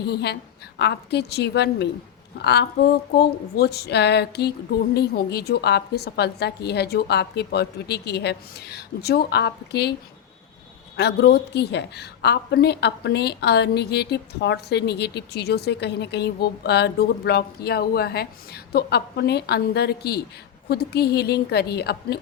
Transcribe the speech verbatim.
नहीं है आपके जीवन में, आपको वो की ढूंढनी होगी जो आपकी सफलता की है, जो आपकी पॉजिटिविटी की है, जो आपके ग्रोथ की है। आपने अपने निगेटिव थॉट से, निगेटिव चीज़ों से कहीं ना कहीं वो डोर ब्लॉक किया हुआ है। तो अपने अंदर की खुद की हीलिंग करिए, अपने